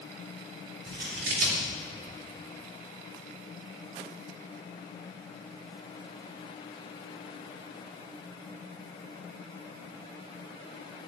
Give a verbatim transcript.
(no speech)